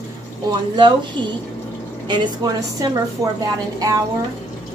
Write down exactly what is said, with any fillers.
on low heat, and it's going to simmer for about an hour